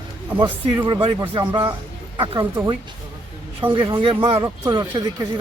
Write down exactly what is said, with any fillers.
আমার স্ত্রীর উপরে বাড়ি পড়ছে, আমরা আক্রান্ত হই। সঙ্গে সঙ্গে মা রক্ত ঝরছে দেখেছি।